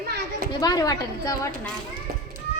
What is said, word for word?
भारी वाटत जा वाटणार